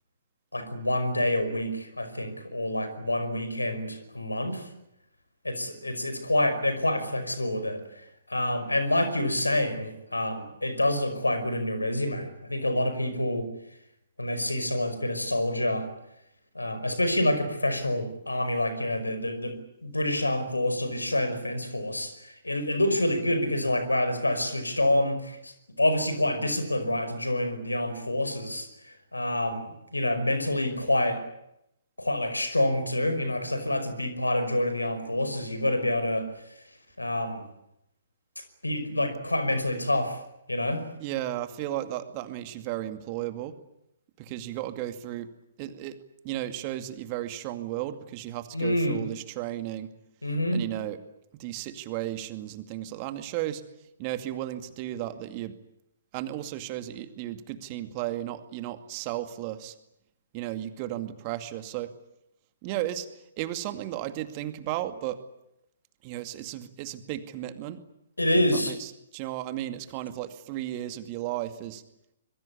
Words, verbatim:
like one day a week, I think, or like one weekend a month. It's it's it's quite they're quite flexible with it. Um, and like you were saying, um, it does look quite good in your resume. I think a lot of people, when they see someone's been a soldier, uh, especially like a professional army, like you know the the, the British Armed Force or the Australian Defence Force, it, it looks really good because they're like, wow, this guy's switched on, obviously quite disciplined, right, to join the armed forces. Um, you know, mentally quite quite like strong too. You know, because I think that's a big part of joining the armed forces. You've got to be able to um, be like quite mentally tough. You know. Yeah, I feel like that that makes you very employable because you got to go through it. It you know it shows that you're very strong-willed because you have to go mm. through all this training mm-hmm. and you know these situations and things like that. And it shows you know if you're willing to do that that you, and it also shows that you, you're a good team player. You're not you're not selfless. You know, you're good under pressure. So, you know, it's it was something that I did think about, but you know, it's it's a it's a big commitment. It is. That makes, do you know what I mean? It's kind of like three years of your life is